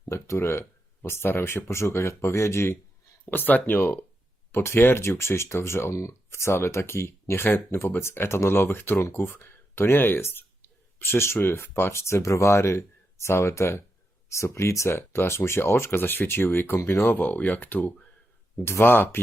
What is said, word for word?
na które postaram się poszukać odpowiedzi. Ostatnio potwierdził Krzysztof, że on wcale taki niechętny wobec etanolowych trunków to nie jest. Przyszły w paczce browary, całe te soplice, to aż mu się oczka zaświeciły i kombinował, jak tu dwa